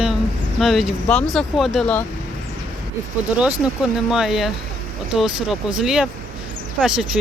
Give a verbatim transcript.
Навіть в БАМ заходила, і в подорожнику немає отого сиропу. Зліє, перше чую.